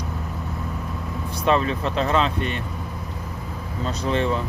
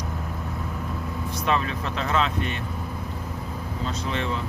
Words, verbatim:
Вставлю фотографії, можливо.